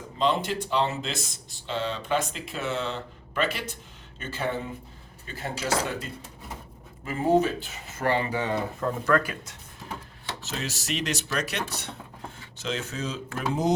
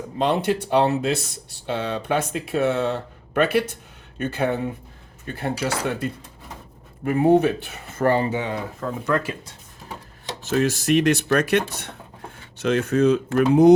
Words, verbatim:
mount it on this uh, plastic uh, bracket, you can you can just uh, remove it from the from the bracket. So you see this bracket. So if you remove